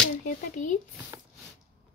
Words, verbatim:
And here's my beads.